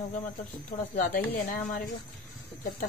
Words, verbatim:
होगा, मतलब थोड़ा ज़्यादा ही लेना है हमारे को। जब तक